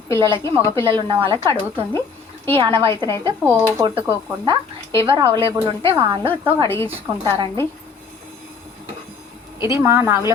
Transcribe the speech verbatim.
పిల్లలకి మగపిల్లలు ఉన్న వాళ్ళకి అడుగుతుంది. ఈ ఆనవాయితీనైతే పోగొట్టుకోకుండా ఎవరు అవైలబుల్ ఉంటే వాళ్ళతో అడిగించుకుంటారండి. ఇది మా నాగుల